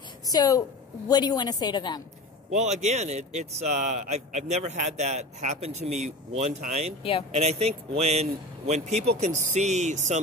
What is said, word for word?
So what do you want to say to them? Well, again, it, it's uh, I've, I've never had that happen to me one time. Yeah. And I think when when people can see some